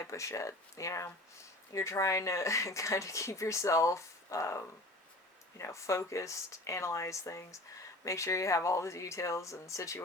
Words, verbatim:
type of shit, you know. You're trying to kind of keep yourself, um, you know, focused, analyze things, make sure you have all the details and situations